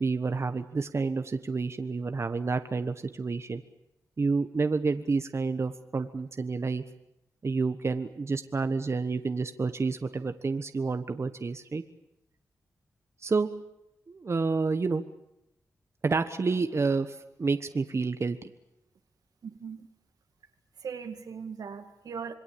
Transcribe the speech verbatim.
we were having this kind of situation, we were having that kind of situation. You never get these kind of problems in your life. You can just manage and you can just purchase whatever things you want to purchase, right? So uh, you know it actually uh, f- makes me feel guilty. Mhm. Same, same, Zach. Here